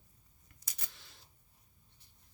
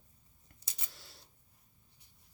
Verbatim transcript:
(no speech)